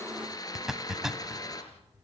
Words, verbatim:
(no speech)